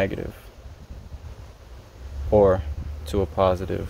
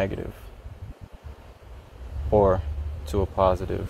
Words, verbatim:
negative or to a positive.